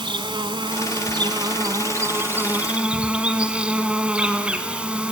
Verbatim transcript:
(no speech)